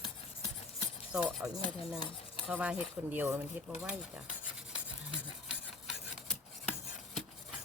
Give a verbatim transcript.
โซเอาอีกเท่านึงเพราะว่าเฮ็ดคนเดียวมันเฮ็ดบ่ไหวจ้ะ